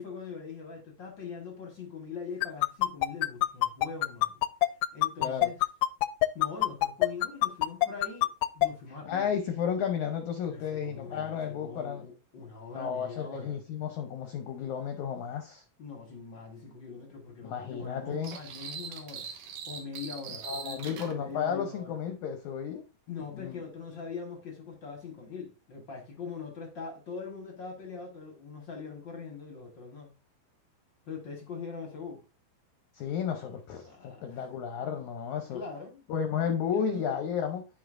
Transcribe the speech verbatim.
fue cuando yo le dije, vale, tú estabas peleando por cinco mil allá y pagaste cinco mil del bus, por huevo, man. Entonces, no, nosotros cogimos y nos fuimos por ahí, nos fuimos a pelear. Ay, se fueron caminando entonces ustedes y no pagaron el bus para... Una hora. No, eso es lejísimo, son como cinco kilómetros o más. No, sin más de cinco kilómetros, porque imagínate. Una hora o media hora. No, hombre, por no pagar los cinco mil pesos, ¿y? No, porque nosotros no sabíamos que eso costaba cinco mil. Lo que pasa es que como nosotros está, todo el mundo estaba peleado, unos salieron corriendo y los otros no. Pero ustedes sí cogieron ese bus. Sí, nosotros, pff, espectacular, no, eso. Claro. Cogimos el bus y ya llegamos.